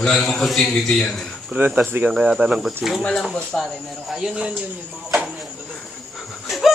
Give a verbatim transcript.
Wala namang kunting ngiti yan eh. Pero tasdikan kaya yata ng kutsilyo. Yung malambot pare, meron ka. Yun, yun, yun, yun, mga